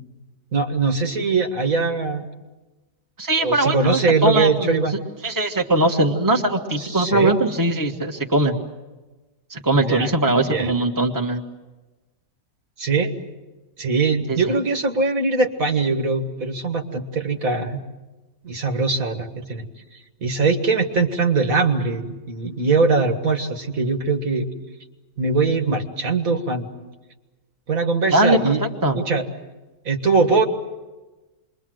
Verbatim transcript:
No, no sé si allá Sí, o para si Paraguay también se conoce lo que es comen, choripán. se- sí, sí, se conocen. No es algo típico de Paraguay, Sí, pero sí, sí, se, se comen. Se come el chorizo ya, en Paraguay, se come un bien. montón también. Sí, sí. Sí, Yo sí. creo que eso puede venir de España, yo creo, pero son bastante ricas y sabrosas las que tienen. Y ¿sabéis qué? Me está entrando el hambre y, y es hora de almuerzo, así que yo creo que me voy a ir marchando, Juan. Buena conversa Dale, y, perfecto. pucha, estuvo poco